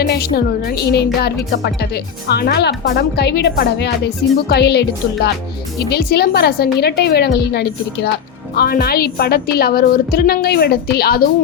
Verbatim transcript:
இன்டர்நேஷனலுடன் இணைந்து அறிவிக்கப்பட்டது. ஆனால் அப்படம் கைவிடப்படவே அதை சிம்பு கையில் எடுத்துள்ளார். இதில் சிலம்பரசன் இரட்டை வேடங்களில் நடித்திருக்கிறார். ஆனால் இப்படத்தில் அவர் ஒரு திருநங்கை வேடத்தில், அதுவும்